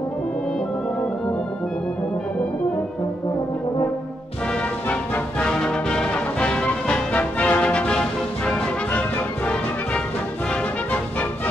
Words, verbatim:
(no speech)